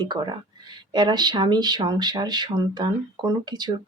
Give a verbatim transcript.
করা। এরা স্বামী, সংসার, সন্তান কোনো কিছুর